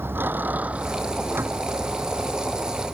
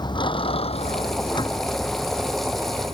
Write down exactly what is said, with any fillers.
(no speech)